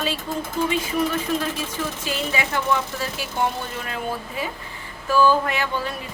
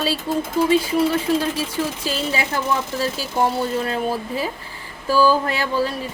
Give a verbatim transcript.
আলাইকুম খুবই সুন্দর সুন্দর কিছু চেইন দেখাবো আপনাদেরকে কম ওজনের মধ্যে। তো ভাইয়া বলেন